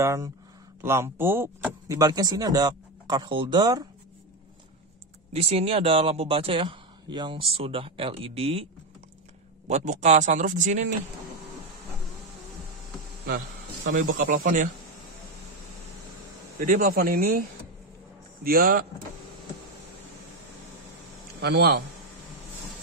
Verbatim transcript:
dan lampu. Di baliknya sini ada card holder. Di sini ada lampu baca ya, yang sudah L E D. Buat buka sunroof di sini nih. Nah, sampai buka plafon ya. Jadi plafon ini dia manual.